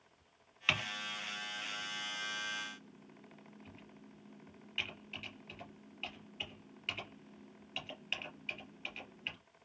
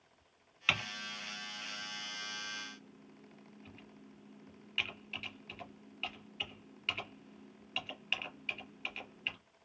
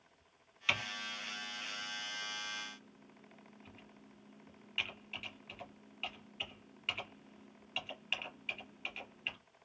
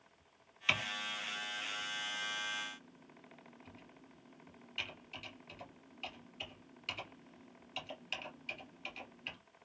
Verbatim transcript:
(no speech)